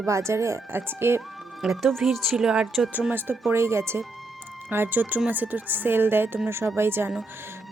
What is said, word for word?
বাজারে আজকে এত ভিড় ছিল, আর চৈত্র মাস তো পড়েই গেছে, আর চৈত্র মাসে তো সেল দেয় তোমরা সবাই জানো।